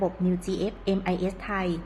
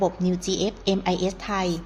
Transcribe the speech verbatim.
ระบบ นิว จี เอฟ เอ็ม ไอ เอส ไทย